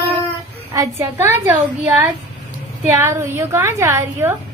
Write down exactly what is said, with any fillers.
अच्छा, कहाँ जाओगी आज? तैयार हुई हो, कहाँ जा रही हो?